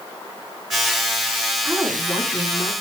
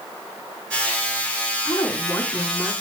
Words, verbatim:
I don't want your money.